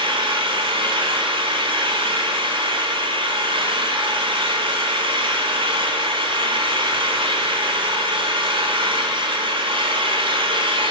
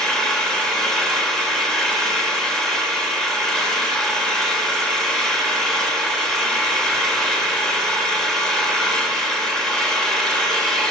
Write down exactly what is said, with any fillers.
(no speech)